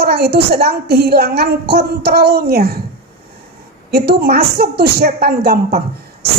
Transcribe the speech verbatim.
orang itu sedang kehilangan kontrolnya. Itu masuk tuh setan gampang.